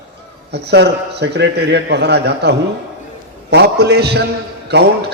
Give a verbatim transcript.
अक्सर सेक्रेटेरिएट वगैरह जाता हूँ, पॉपुलेशन काउंट